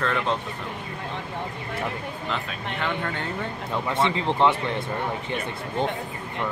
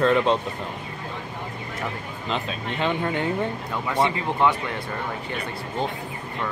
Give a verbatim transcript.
heard about the film? Nothing. Nothing. You haven't heard anything? Nope. I've what? seen people cosplay as her. Like she has like wolf